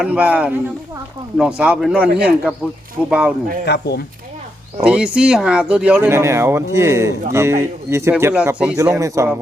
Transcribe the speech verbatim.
อันว่าน้องสาวไปนอนเฮียงกับผู้บ่าวนี่ครับผมตีสี่ห้าตัวเดียวเลยเนาะเนี่ยวันที่ยี่สิบเจ็ดครับผมจะลงในสอง